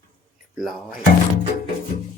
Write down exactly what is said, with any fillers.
เรียบร้อย